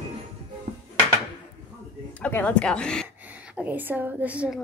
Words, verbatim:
Okay, let's go. Okay, so this is our